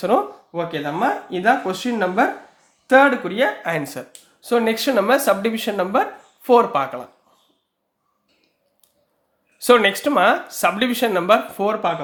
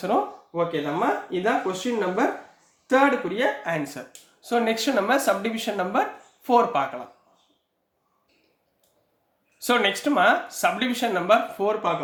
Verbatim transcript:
ஓகேதாம்மா, இதுதான் question number தேர்டுக்குரிய answer. So next நம்ம subdivision number four பார்க்கலாம். ஸோ நெக்ஸ்ட்டுமா சப்டிவிஷன் நம்பர் ஃபோர் பார்க்க